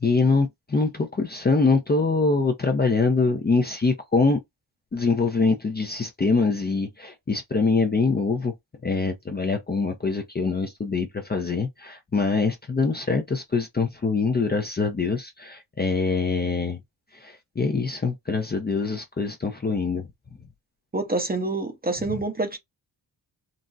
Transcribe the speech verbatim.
E não, não tô cursando, não tô trabalhando em si com desenvolvimento de sistemas e isso para mim é bem novo, é trabalhar com uma coisa que eu não estudei para fazer, mas tá dando certo, as coisas estão fluindo, graças a Deus. É, e é isso, graças a Deus as coisas estão fluindo. Pô, tá sendo, tá sendo bom pra ti.